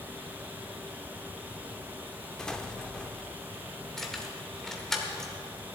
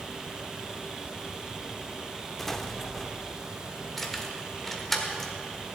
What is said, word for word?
(no speech)